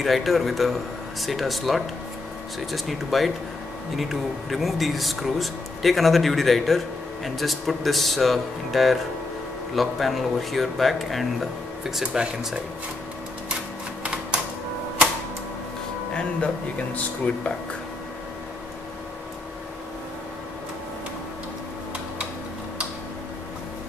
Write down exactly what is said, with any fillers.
writer with a SATA slot. So you just need to buy it. You need to remove these screws, take another D V D writer and just put this uh, entire lock panel over here back and uh, fix it back inside, and uh, you can screw it back.